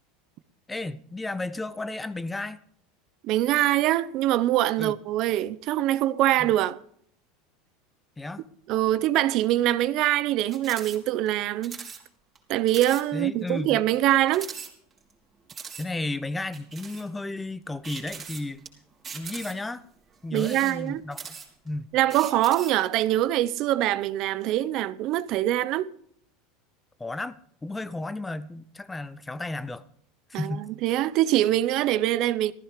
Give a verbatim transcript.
Ê, đi làm về chưa? Qua đây ăn bánh gai. Bánh gai á, nhưng mà muộn Ừ, rồi, chắc hôm nay không qua được. thế á? Ừ, thế bạn chỉ mình làm bánh gai đi để hôm nào mình tự làm. Tại vì ờ, Thế, mình cũng ừ, thèm bánh gai lắm. thế này bánh gai thì cũng hơi cầu kỳ đấy. Thì ghi vào nhá. Bánh Nhớ đấy gai á, xong đọc. Ừ. làm có khó không nhở? Tại nhớ ngày xưa bà mình làm thấy làm cũng mất thời gian lắm. Khó lắm. Cũng hơi khó nhưng mà chắc là khéo tay làm được. À, thế á, thế chỉ mình nữa để bên đây mình